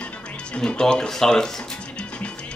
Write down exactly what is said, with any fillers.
não toca, sabe?